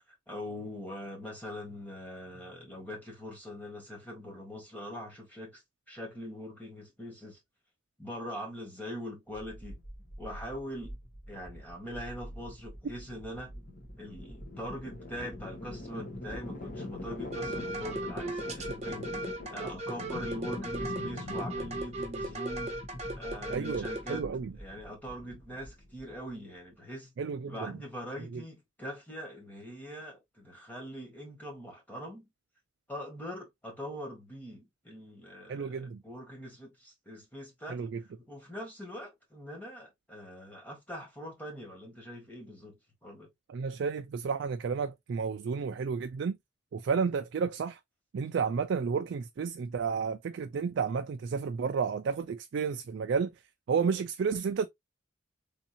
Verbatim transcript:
او آه، مثلا آه، لو جات لي فرصه ان انا اسافر بره مصر، اروح اشوف شك- شكل الوركينج سبيسز بره عامله ازاي والكواليتي، واحاول يعني اعملها هنا في مصر، بحيث ان انا التارجت بتاعي بتاع الكاستمر بتاعي ما كنتش بتارجت بس الاطفال، بالعكس يعني ممكن اكبر الوركينج سبيس واعمل ميتنجز روم ايوه حلو للشركات، قوي. يعني اتارجت ناس كتير قوي، يعني بحيث حلو يبقى جدا. عندي حلو جدا. فرايتي كافية ان هي تدخل لي انكم محترم، اقدر اطور بيه حلو جدا. الوركينج سبيس حلو بتاعتي، جدا. وفي نفس الوقت ان انا آه، افتح فروع تانية. ولا انت شايف ايه بالظبط في الحوار ده؟ انا شايف بصراحه ان كلامك موزون وحلو جدا، وفعلا تفكيرك صح. ان انت عامه الوركينج سبيس، انت فكره ان انت عامه تسافر بره او تاخد اكسبيرينس في المجال، هو مش اكسبيرينس انت